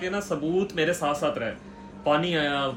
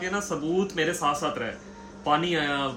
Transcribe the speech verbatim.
ये ना सबूत मेरे साथ साथ रहे। पानी आया,